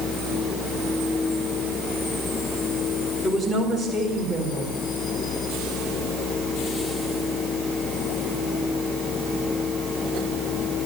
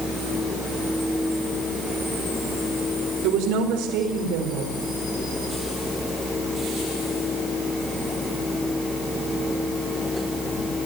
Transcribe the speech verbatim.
There was no mistaking their work.